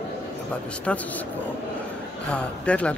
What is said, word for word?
about the status quo, uh, deadline